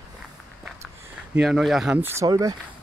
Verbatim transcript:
Hier ein neuer Hanfsalbe.